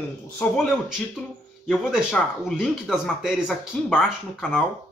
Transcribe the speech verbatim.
Só vou ler o título e eu vou deixar o link das matérias aqui embaixo no canal.